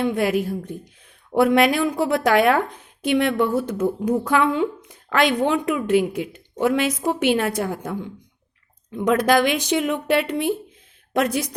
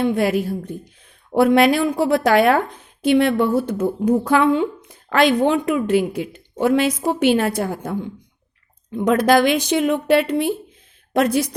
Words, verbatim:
I am very hungry. और मैंने उनको बताया कि मैं बहुत भूखा हूँ। I want to drink it, और मैं इसको पीना चाहता हूँ। But the way she looked at me, पर जिस